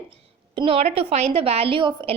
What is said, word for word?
in order to find the value of